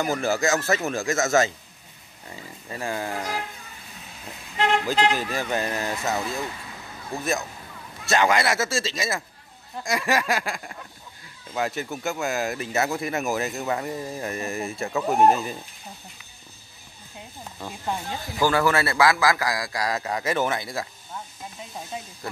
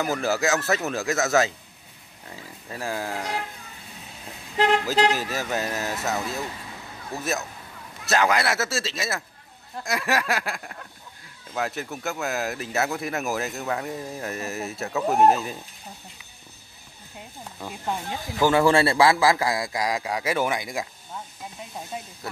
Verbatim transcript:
Một nửa cái ong sách, một nửa cái dạ dày. Đấy, đây là mấy chục nghìn thế về xào đi uống rượu. Chào cái là cho tươi tỉnh ấy nha. Và trên cung cấp mà đình đám có thứ là ngồi đây cứ bán cái ở chợ cóc quê mình đây đấy. Hôm nay hôm nay lại bán bán cả cả cả cái đồ này nữa cả.